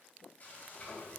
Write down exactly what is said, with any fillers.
(no speech)